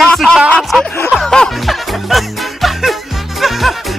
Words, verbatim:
Citat.